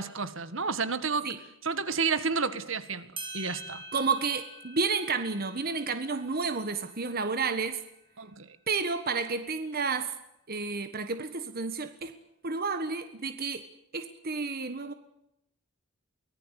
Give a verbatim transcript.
cosas, ¿no? O sea, no tengo sí. solo tengo que seguir haciendo lo que estoy haciendo y ya está. Como que vienen en camino, vienen en caminos nuevos desafíos laborales, okay. pero para que tengas, eh, para que prestes atención, es probable de que este nuevo